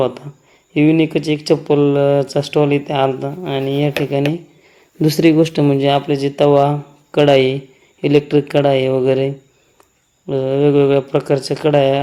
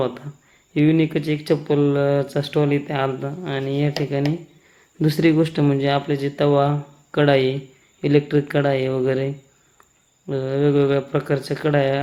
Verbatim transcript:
होता. युनिकच एक चप्पलचा स्टॉल इथे आला. आणि या ठिकाणी दुसरी गोष्ट म्हणजे आपले जे तवा, कढाई, इलेक्ट्रिक कढाई वगैरे वेगवेगळ्या प्रकारच्या कढाया